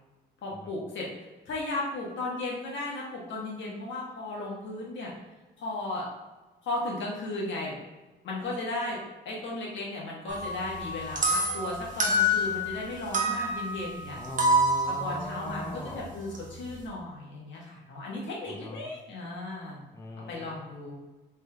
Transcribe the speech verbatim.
พอปลูกเสร็จพยายามปลูกตอนเย็นก็ได้นะปลูกตอนเย็นๆเพราะว่าพอลงพื้นเนี่ยพอพอถึงกลางคืนไงมันก็จะได้ไอ้ต้นเล็กๆเนี่ยมันก็จะได้มีเวลาพักตัวสักตอนกลางคืนมันจะได้ไม่ร้อนมากเย็นๆอย่างเงี้ยพอตอนเช้ามาก็จะแบบคือสดชื่นหน่อยอย่างเงี้ยค่ะเนาะอันนี้เทคนิคเล็กๆอ่าเอาไปลองดู